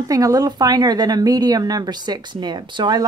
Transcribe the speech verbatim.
something a little finer than a medium number six nib. So I like